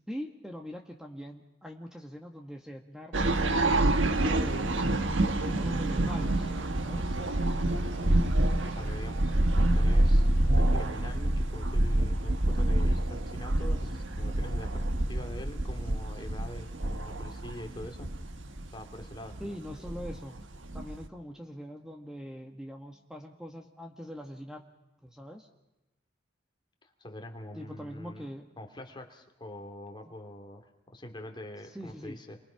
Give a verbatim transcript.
Sí, pero mira que también hay muchas escenas donde se narra desde el punto de vista de de uno de los malos, ¿no? Eh, sabemos japonés, eh, hay alguien que cometió el, el fuerte este asesinato, me imagino que la perspectiva de él, como evade a la policía y todo eso, va por ese lado. Sí, no solo eso, también hay como muchas escenas donde, digamos, pasan cosas antes del asesinato, ¿sabes? O sea, tenés como Tipo, también como un, que como flashbacks o va por, o simplemente, sí, como sí, se sí. dice?